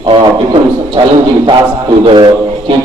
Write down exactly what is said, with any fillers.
uh, becomes a challenging task to the